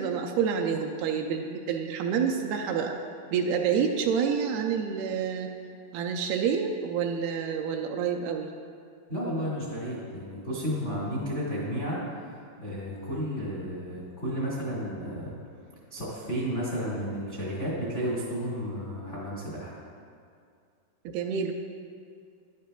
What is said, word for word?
بتبقى مقفولة عليهم. طيب ال- الحمام السباحة بقى بيبقى بعيد شوية عن ال عن الشاليه ولا ولا قريب قوي؟ لأ والله مش بعيد، يعني بُصّي هُم عاملين كده تجميعة آآ كل آه، كل مثلًا آه، صفين مثلًا من الشاليهات بتلاقي وسطهم آه، حمام سباحة. جميل.